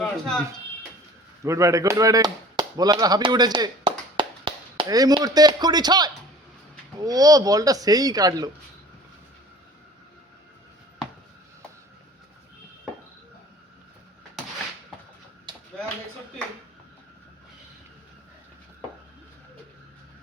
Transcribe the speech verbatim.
good batting good batting বোলাররা হাঁপিয়ে উঠেছে এই মুহূর্তে এক্ষুনি ছয় ও বলটা সেই কাটলো